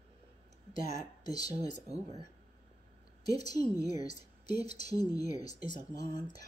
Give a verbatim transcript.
that the show is over. fifteen years, fifteen years is a long